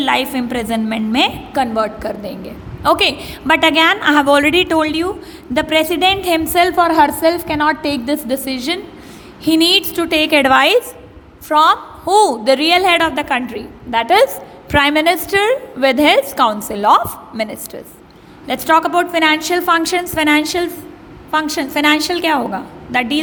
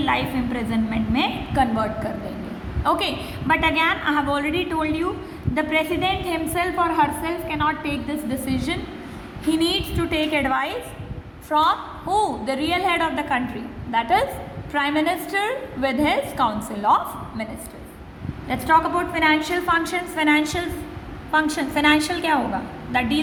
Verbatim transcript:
Life imprisonment में convert कर देंगे. Okay, but again I have already told you the president himself or herself cannot take this decision. He needs to take advice from who? The real head of the country, that is Prime Minister with his Council of Ministers. Let's talk about financial functions. Financial functions, financial क्या होगा? That deals